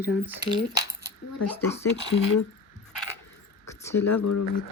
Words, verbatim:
Իրանց հետ, բայց տեսեք գինը գցելա, որովհետև